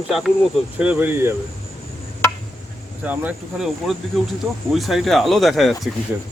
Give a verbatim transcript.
চাকুর মতো ছেড়ে বেরিয়ে যাবে। আচ্ছা আমরা একটুখানি উপরের দিকে উঠি তো, ওই সাইডে আলো দেখা যাচ্ছে কিসের।